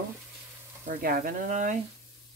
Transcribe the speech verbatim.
for Gavin and I.